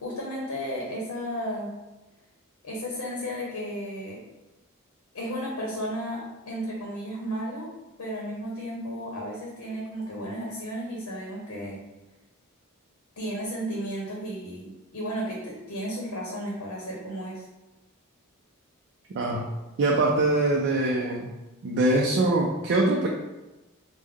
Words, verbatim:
justamente esa, esa esencia de que es una persona, entre comillas, mala, pero al mismo tiempo a veces tiene como que buenas acciones y sabemos que tiene sentimientos y, y bueno, que t- tiene sus razones para ser como es. Claro. Y aparte de, de, de eso, ¿qué otro